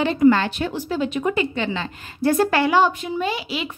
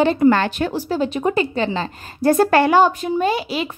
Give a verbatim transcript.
Correct match है उस पर बच्चे को टिक करना है। जैसे पहला ऑप्शन में एक